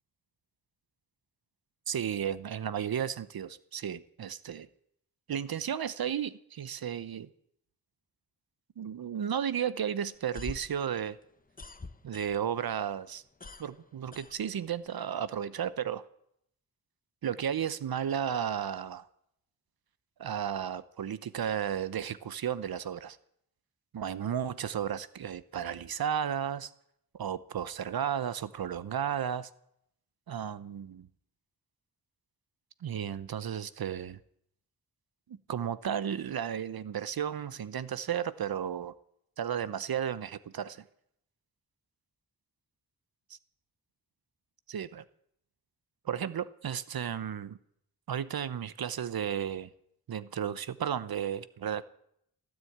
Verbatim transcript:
Sí, en, en la mayoría de sentidos, sí. Este, la intención está ahí y se, no diría que hay desperdicio de, de obras, por- porque sí se intenta aprovechar, pero lo que hay es mala ah, política de ejecución de las obras. No hay muchas obras eh, paralizadas o postergadas o prolongadas. am, y entonces, este, como tal, la, la inversión se intenta hacer, pero tarda demasiado en ejecutarse. Sí, bueno. Por ejemplo, este, mm, ahorita en mis clases de, de introducción, perdón, de redacción,